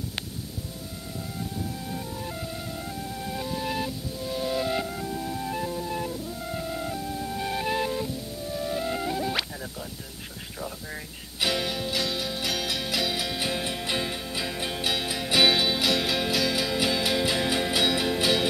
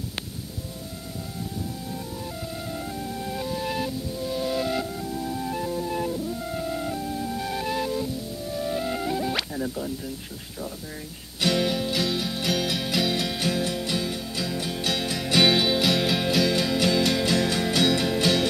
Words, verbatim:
An abundance of strawberries.